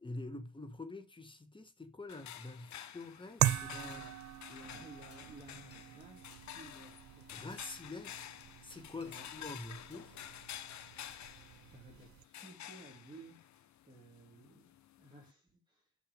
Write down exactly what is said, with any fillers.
Et les- le, le premier que tu citais, c'était quoi la, la Fiorette La, la, la Racine. la Racinette? C'est quoi le nom de truc? Ça va être cliquer à deux. Euh, racine.